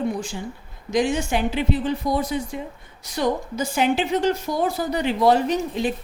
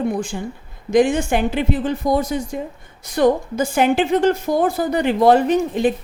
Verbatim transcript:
motion, there is a centrifugal force is there. So the centrifugal force of the revolving electron